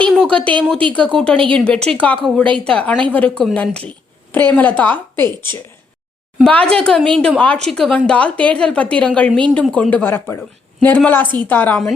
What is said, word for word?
அதிமுக தேமுதிக கூட்டணியின் வெற்றிக்காக உழைத்த அனைவருக்கும் நன்றி. பிரேமலதா பேச்சு. பாஜக மீண்டும் ஆட்சிக்கு வந்தால் தேர்தல் பத்திரங்கள் மீண்டும் கொண்டு வரப்படும். நிர்மலா சீதாராமன்